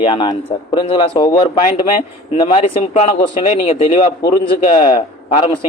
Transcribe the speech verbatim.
சரியான ஆன்சர். புரிஞ்சுங்களா? ஸோ ஒவ்வொரு பாயிண்ட்டுமே இந்த மாதிரி சிம்பிளான கொஸ்டின்லேயே நீங்கள் தெளிவாக புரிஞ்சுக்க ஆரம்பிச்சிங்க